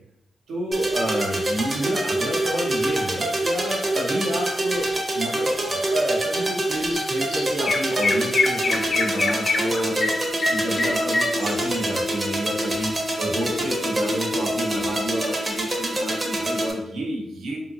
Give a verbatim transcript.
तो अ, जी मेरा अगला सवाल ये है, क्या कभी आप मतलब आपका ऐसा भी कोई प्लेलिस्ट है क्या कि अपनी ऑडियंस के हिसाब से बना के और कभी आप कभी पार्टी में जाते हो या कभी रोड ट्रिप पे जा रहे हो तो आपने लगा दिया और आपको दोस्तों ने कहा कि भाई यार ये ये